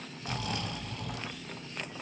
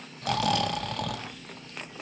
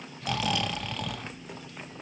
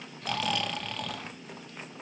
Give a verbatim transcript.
(no speech)